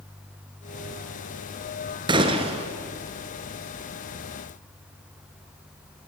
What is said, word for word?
(no speech)